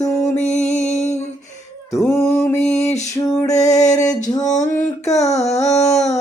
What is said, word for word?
তুমি তুমি সুরের ঝংকার।